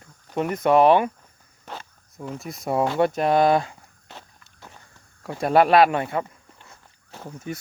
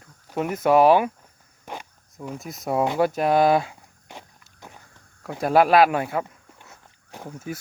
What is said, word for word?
โซนที่สองโซนที่สองก็จะก็จะลาดๆหน่อยครับโซนที่